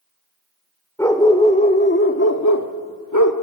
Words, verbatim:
(no speech)